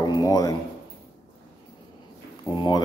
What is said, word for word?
un modem, un modem